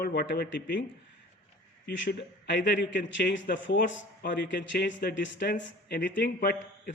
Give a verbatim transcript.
whatever tipping, you should either you can change the force or you can change the distance, anything, but